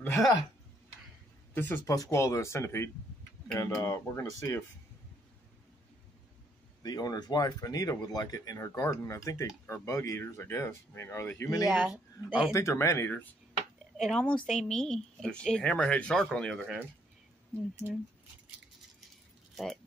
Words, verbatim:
This is Pasquale the centipede, and uh, we're going to see if the owner's wife, Anita, would like it in her garden. I think they are bug eaters, I guess. I mean, are they human yeah, eaters? They, I don't think they're man eaters. It almost ain't me. There's it, it, hammerhead shark, on the other hand. Mm-hmm. But